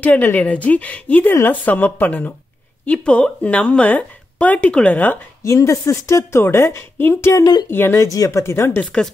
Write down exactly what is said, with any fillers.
Internal energy இதெல்லாம் some அப் பண்ணணும். இப்போ நம்ம பர்டிகுலரா இந்த சிஸ்டத்தோட இன்டர்னல் எனர்ஜியை பத்தி தான் டிஸ்கஸ்